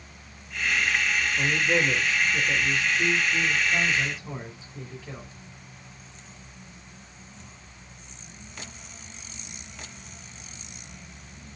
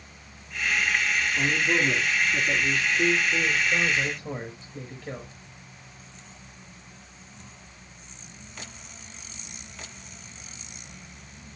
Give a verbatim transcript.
Only Gomez with at least two full crowns on its horns made the kill.